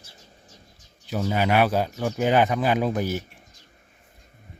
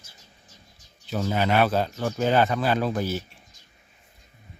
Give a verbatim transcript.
ช่วงหน้าหนาวก็ลดเวลาทำงานลงไปอีก